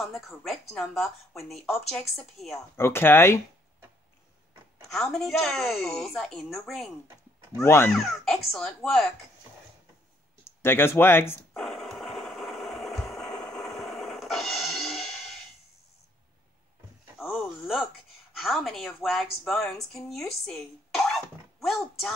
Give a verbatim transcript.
on the correct number when the objects appear. Okay. How many juggling balls are in the ring? One. Excellent work. There goes Wags. Oh, look. How many of Wag's bones can you see? Well done.